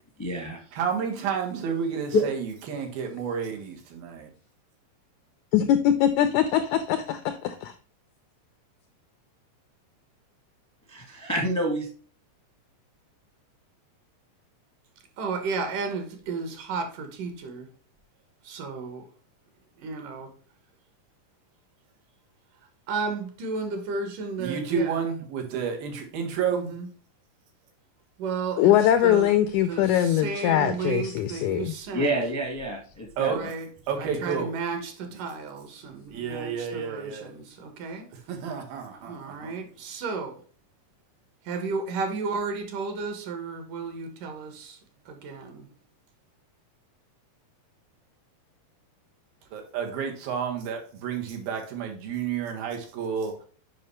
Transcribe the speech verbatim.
Yeah. How many times are we going to say you can't get more eighties tonight? I know we... Oh, yeah, and it is hot for teacher. So, you know... I'm doing the version that... The YouTube yeah. one with the intro? intro? Mm-hmm. Well, whatever the, link you put in the chat, J C C. Yeah, yeah, yeah. It's oh, right. Okay, I try cool. to match the tiles and yeah, match yeah, the yeah, versions. Yeah. Okay. All right. So, have you have you already told us, or will you tell us again? A, a great song that brings you back to my junior year in high school.